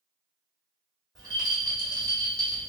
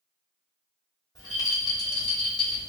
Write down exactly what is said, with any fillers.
(no speech)